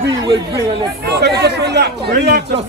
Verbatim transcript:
We will bring an expert. Relax, relax.